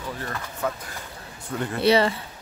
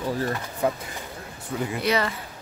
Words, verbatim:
Oh yeah, fuck. It's really good. Yeah.